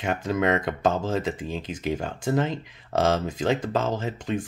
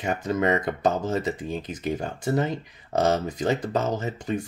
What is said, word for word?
Captain America bobblehead that the Yankees gave out tonight. Um, if you like the bobblehead, please